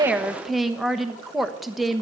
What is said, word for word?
of paying ardent court to Dame